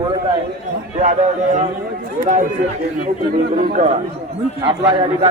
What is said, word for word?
आपला या ठिकाणी